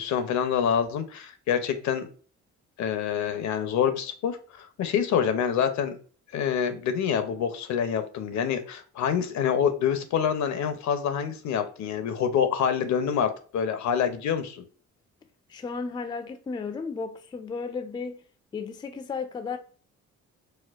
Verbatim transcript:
Kondisyon falan da lazım. Gerçekten e, yani zor bir spor. Ama şeyi soracağım yani zaten e, dedin ya bu boks falan yaptım diye. Yani hangisi hani o dövüş sporlarından en fazla hangisini yaptın yani bir hobi haline döndü mü artık böyle hala gidiyor musun? Şu an hala gitmiyorum. Boksu böyle bir yedi sekiz ay kadar